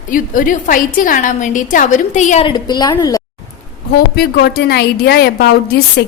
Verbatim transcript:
ഒരു ഫൈറ്റ് കാണാൻ വേണ്ടിയിട്ട് അവരും തയ്യാറെടുപ്പിലാണുള്ളത്. Hope you got an idea about this